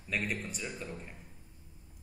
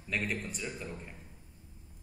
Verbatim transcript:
Negative consider करोगे।